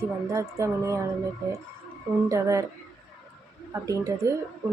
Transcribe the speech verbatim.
சக்தி வந்து அதுக்கு தான் வினையாளனுக்கு உண்டவர் அப்படின்றது